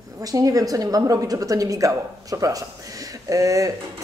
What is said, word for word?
Właśnie nie wiem, co nie mam robić, żeby to nie migało. Przepraszam.